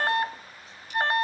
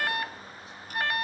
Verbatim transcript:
(no speech)